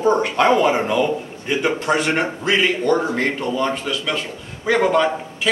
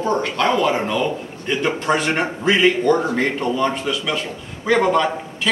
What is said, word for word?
First, I want to know, did the president really order me to launch this missile? We have about ten